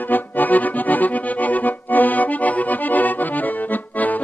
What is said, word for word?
(no speech)